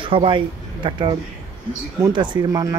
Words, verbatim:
সবাই ডাক্তার মুনতাসির মান্নান